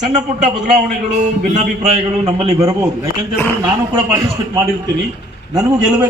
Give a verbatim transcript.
ಸಣ್ಣ ಪುಟ್ಟ ಬದಲಾವಣೆಗಳು ಭಿನ್ನಾಭಿಪ್ರಾಯಗಳು ನಮ್ಮಲ್ಲಿ ಬರಬಹುದು. ಯಾಕಂತೇಳಿದ್ರೆ ನಾನು ಕೂಡ ಪಾರ್ಟಿಸಿಪೇಟ್ ಮಾಡಿರ್ತೀನಿ, ನನಗೂ ಗೆಲ್ಲಬೇಕು